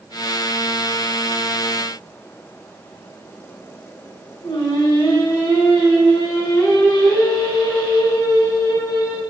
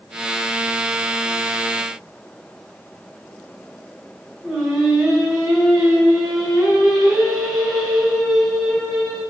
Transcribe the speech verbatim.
(no speech)